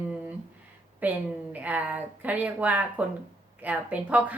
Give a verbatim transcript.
เป็นเขาเรียกว่าคนเป็นพ่อค้า